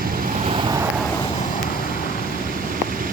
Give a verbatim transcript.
(no speech)